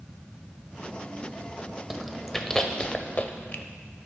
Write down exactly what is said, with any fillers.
(no speech)